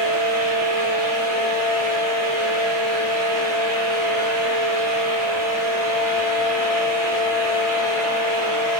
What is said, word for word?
(no speech)